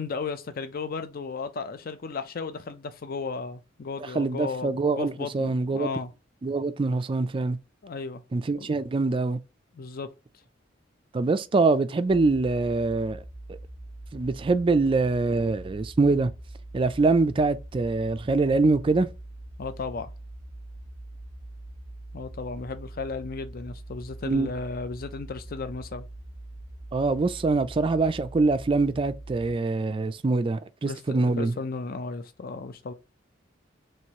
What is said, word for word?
جامدة أوي يا اسطى، كان الجو برد وقطع شال كل الأحشاء ودخل الدفة جوه جوه دخل الدفة جوه جوه جوه في بطنه. الحصان، جوه بطن اه. جوه بطن الحصان فعلا. أيوه. كان في مشاهد جامدة أوي. بالظبط. طب يا اسطى، بتحب ال بتحب ال اسمه ايه ده، الافلام بتاعت الخيال العلمي وكده؟ اه طبعا. اه طبعا بحب الخيال العلمي جدا يا اسطى، بالذات ال... مم. بالذات انترستيلر مثلا. اه بص، انا بصراحة بعشق كل الافلام بتاعت آه، اسمه ايه ده، كريستوفر كريست- نولان. كريستوفر نولان اه يا اسطى، آه، مش طبعا.